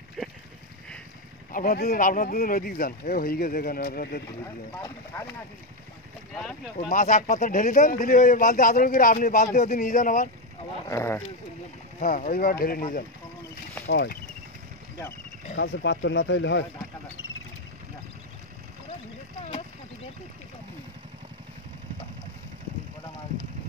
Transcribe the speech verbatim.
আপনার দুজন আপনার দুজন ওইদিক যান, এ হয়ে গেছে এখানে ওই মাছ এক পাত্র ঢেলে দেন, দিলে ওই বালতি আদর করে আপনি বালতি ওদিন নিয়ে যান আবার। হ্যাঁ ওইবার ঢেলে নিয়ে যান, হয় কাছে পাত্র না থাকলে হয়।